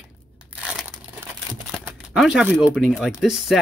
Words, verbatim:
I'm just happy opening it. Like, this set